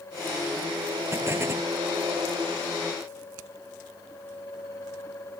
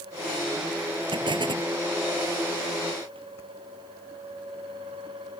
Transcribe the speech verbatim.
(no speech)